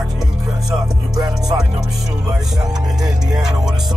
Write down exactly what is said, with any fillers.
You better tighten up your shoelace and hit Deanna with a